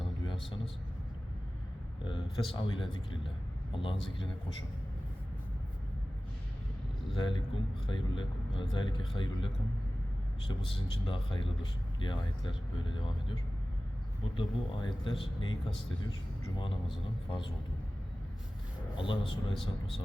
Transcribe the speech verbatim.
duyarsanız fes'av ile zikrillah. Allah'ın zikrine koşun. Zalikum hayrul lekum. Zalike hayrul lekum. İşte bu sizin için daha hayırlıdır diye ayetler böyle devam ediyor. Burada bu ayetler neyi kastediyor? Cuma namazının farz olduğu. Allah Resulü Aleyhisselatü Vesselam